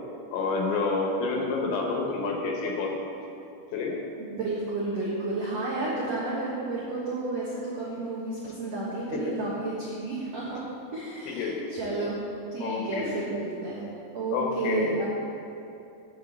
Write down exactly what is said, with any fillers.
और फिर तुम्हें बताता हूँ तुम और कैसी है कौन। चलेगा। बिल्कुल, बिल्कुल। हाँ यार, बताना मेरे को मेरे को तो वैसे तो कम ही मूवीज़ पसंद आती हैं, पर ये काफ़ी अच्छी थी। ठीक है। चलो, ठीक है, ओके। फिर मिलते हैं। Okay, okay. बाय।